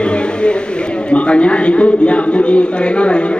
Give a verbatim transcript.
Makanya itu diakui karena